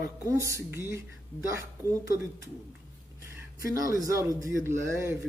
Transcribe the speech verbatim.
para conseguir dar conta de tudo. Finalizar o dia leve,